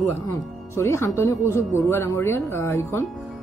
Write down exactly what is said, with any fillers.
সৰি শান্তনী কৌশিক বৰুৱা ডাঙৰীয়াৰ এইখন